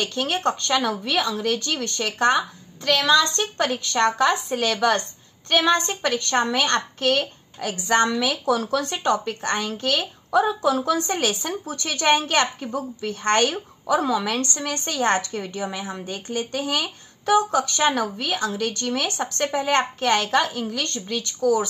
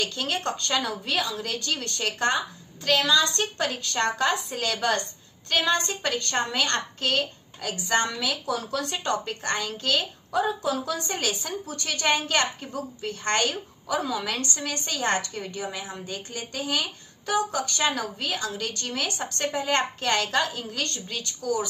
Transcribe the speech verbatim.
देखेंगे कक्षा नौवीं अंग्रेजी विषय का त्रैमासिक परीक्षा का सिलेबस। त्रैमासिक परीक्षा में आपके एग्जाम में कौन कौन से टॉपिक आएंगे और कौन कौन से लेसन पूछे जाएंगे आपकी बुक बिहाइव और मोमेंट्स में से, यह आज के वीडियो में हम देख लेते हैं। तो कक्षा नौवीं अंग्रेजी में सबसे पहले आपके आएगा इंग्लिश ब्रिज कोर्स।